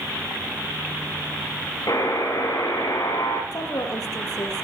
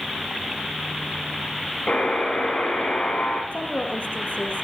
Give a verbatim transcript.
Several instances